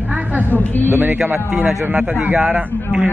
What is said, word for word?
Domenica mattina, giornata di gara,